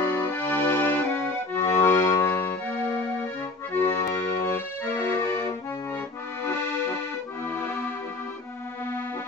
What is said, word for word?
(no speech)